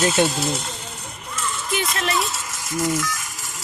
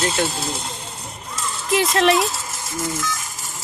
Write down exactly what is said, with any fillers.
দেখে দিল কি সে লাগে